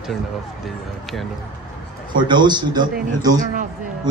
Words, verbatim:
Turn off the uh, candle. For those who don't, those